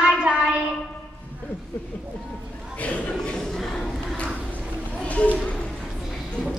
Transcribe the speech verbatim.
Hi, Diet.